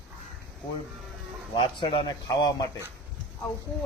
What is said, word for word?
કોઈ વાછરડાને ખાવા માટે આવું